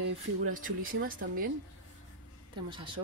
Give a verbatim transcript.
Figuras chulísimas también. Tenemos a So.